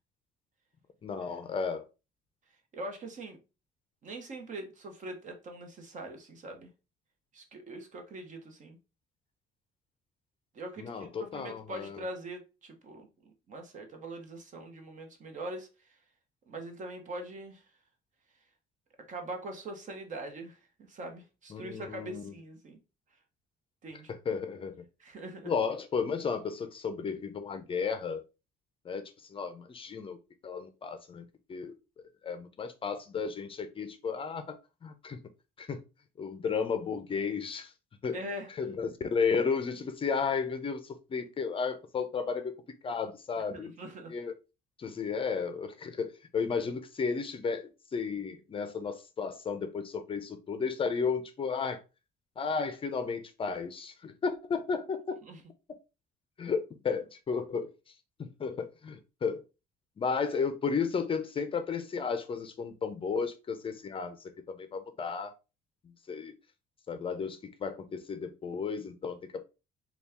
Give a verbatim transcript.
Não, é. Eu acho que assim, nem sempre sofrer é tão necessário assim, sabe? Isso que, isso que eu acredito, assim. Eu acredito que Não, o sofrimento total. pode É. trazer, tipo, uma certa valorização de momentos melhores, mas ele também pode acabar com a sua sanidade, sabe? Destruir sua Hum. cabecinha, assim. Entende? Lógico, pô, imagina uma pessoa que sobrevive a uma guerra, né? Tipo assim, ó, imagina o que que ela não passa, né? Porque é muito mais fácil da gente aqui, tipo, ah, o drama burguês É, brasileiro, a gente tipo assim, ai, meu Deus, eu sofri, porque, ai, o pessoal do trabalho é meio complicado, sabe? Não sei o quê. Tipo assim, é, eu imagino que se eles estivessem nessa nossa situação depois de sofrer isso tudo, eles estariam tipo, ai, ai, finalmente paz. É, tipo, mas eu, por isso eu tento sempre apreciar as coisas quando estão boas, porque eu sei assim, ah, isso aqui também vai mudar, não sei, sabe lá Deus o que, que vai acontecer depois, então tem que